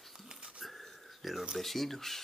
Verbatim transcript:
de los vecinos.